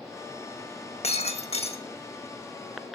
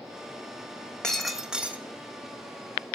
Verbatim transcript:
(no speech)